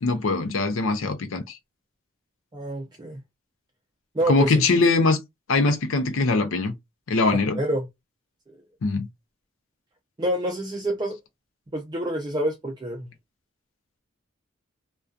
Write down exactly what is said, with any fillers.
No puedo, ya es demasiado picante. Ah, ok. No, Como pues que sí, Chile más, hay más picante que el jalapeño, el el habanero. habanero. Sí. Ujú. No, no sé si sepas, pues yo creo que sí sabes porque